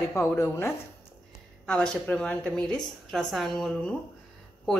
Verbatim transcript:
powder වුණත් අවශ්‍ය ප්‍රමාණයට මිරිස්, රසායන ලුණු,